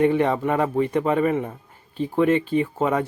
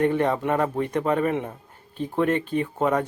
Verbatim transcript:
দেখলে আপনারা বুঝতে পারবেন না কি করে কি করা যায়।